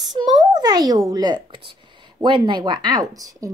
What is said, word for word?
small they all looked when they were out in